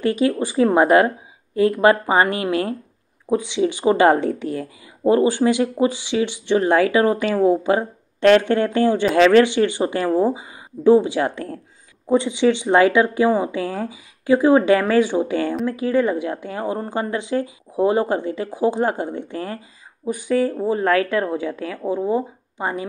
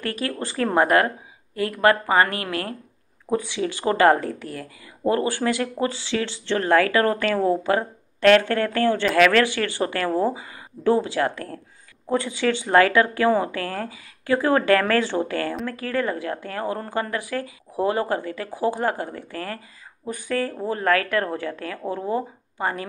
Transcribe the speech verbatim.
थी कि उसकी मदर एक बार पानी में कुछ सीड्स को डाल देती है और उसमें से कुछ सीड्स जो लाइटर होते हैं वो ऊपर तैरते रहते हैं और जो हैवियर सीड्स होते हैं वो डूब जाते हैं। कुछ सीड्स लाइटर क्यों होते हैं? क्योंकि वो डैमेज्ड होते हैं, उनमें कीड़े लग जाते हैं और उनको अंदर से होलो कर देते हैं, खोखला कर देते हैं, उससे वो लाइटर हो जाते हैं और वो पानी